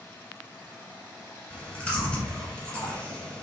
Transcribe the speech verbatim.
(no speech)